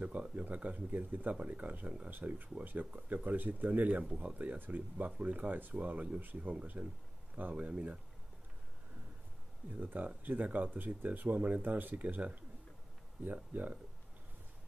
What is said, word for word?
joka, jonka kanssa me kierrettiin Tapani Kansan kanssa yksi vuosi, joka, joka oli sitten jo neljän puhaltajia. Se oli Backlundin Kaitsu, Aallon Jussi, Honkasen, Paavo ja minä. Ja tota, sitä kautta sitten Suomalainen tanssikesä ja, ja